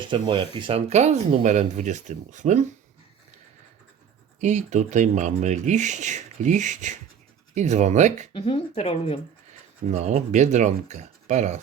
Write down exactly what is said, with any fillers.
Jeszcze moja pisanka z numerem dwudziestym ósmym. I tutaj mamy liść, liść i dzwonek. Mhm, te rolują. No, Biedronkę. Parasol.